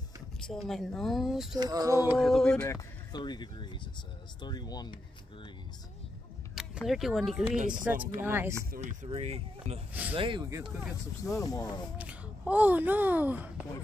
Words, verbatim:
So my nose so cold. Oh, it'll be back thirty degrees, it says. thirty-one degrees. thirty-one degrees, that's nice. thirty-three. Today we get, could get some snow tomorrow. Oh no.